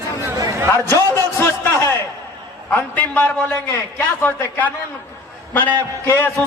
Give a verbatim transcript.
और जो लोग सोचता है अंतिम बार बोलेंगे, क्या सोचते कानून माने केस